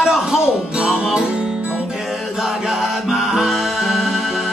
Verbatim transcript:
got a home, mama, long as I got my